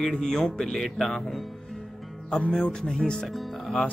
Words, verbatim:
सीढ़ियों पे लेटा हूँ, अब मैं उठ नहीं सकता।